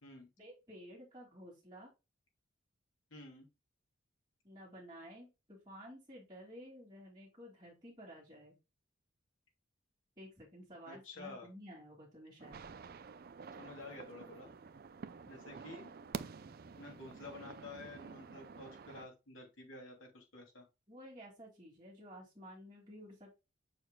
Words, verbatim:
हम्म। पे, पेड़ का घोंसला हम्म। न बनाए, तूफान से डरे रहने को धरती पर आ जाए। एक सेकंड, सवाल अच्छा, समझ नहीं आया होगा तुम्हें शायद। समझ आ गया थोड़ा थोड़ा। जैसे कि ना घोंसला बनाता है, मतलब और फिर आ- धरती पे आ जाता है, कुछ तो ऐसा। वो एक ऐसा चीज है जो आसमान में भी उड़ सकता